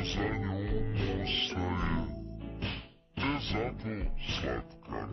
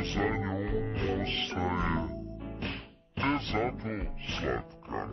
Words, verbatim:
за ню устає, і запах сладка.